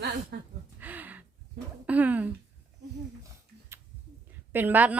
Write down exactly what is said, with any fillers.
เป็นบัดเนาะ